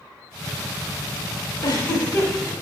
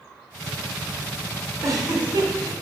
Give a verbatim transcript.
(no speech)